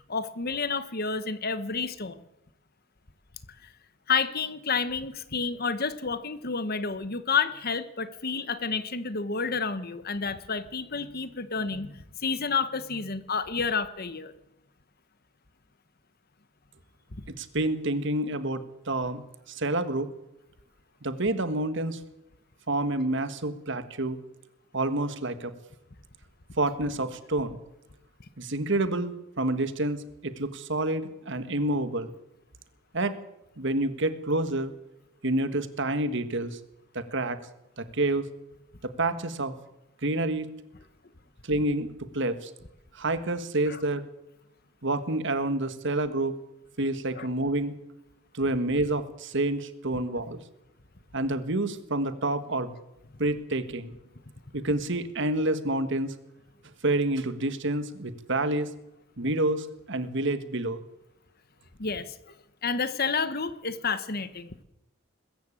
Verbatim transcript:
of million of years in every stone. Hiking, climbing, skiing, or just walking through a meadow, you can't help but feel a connection to the world around you, and that's why people keep returning season after season, uh, year after year. It's been thinking about the Sela group, the way the mountains form a massive plateau, almost like a fortress of stone. It's incredible from a distance, it looks solid and immovable. Yet, when you get closer, you notice tiny details the cracks, the caves, the patches of greenery clinging to cliffs. Hikers says that walking around the Stella Group feels like moving through a maze of sandstone walls, and the views from the top are breathtaking. You can see endless mountains fading into distance with valleys, meadows, and village below. Yes, and the Sella group is fascinating.